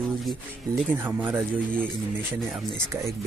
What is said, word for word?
लेकिन हमारा जो ये एनिमेशन है, हमने इसका एक